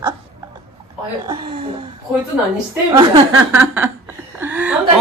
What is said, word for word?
あれこいつ何してみたいな。